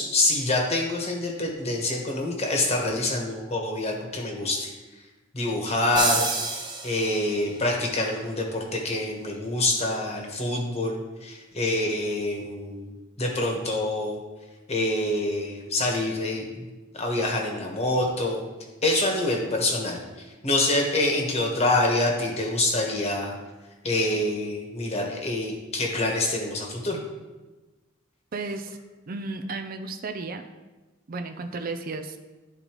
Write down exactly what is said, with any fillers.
si ya tengo esa independencia económica, estar realizando un hobby, algo que me guste. Dibujar, eh, practicar algún deporte que me gusta, el fútbol, eh, de pronto eh, salir eh, a viajar en la moto. Eso a nivel personal. No sé eh, en qué otra área a ti te gustaría eh, mirar eh, qué planes tenemos a futuro. Pues mm, a mí me gustaría, bueno, en cuanto le decías